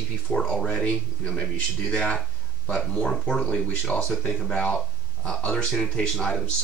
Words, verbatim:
for it already, you know, maybe you should do that. But more importantly, we should also think about uh, other sanitation items